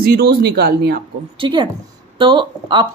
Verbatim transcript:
Zeros निकालनी है आपको, ठीक है। तो आप